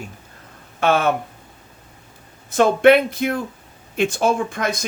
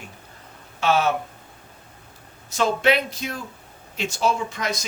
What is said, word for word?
Um, so BenQ, it's overpricing.